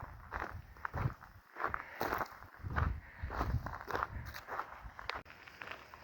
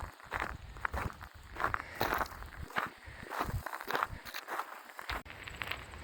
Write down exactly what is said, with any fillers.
(no speech)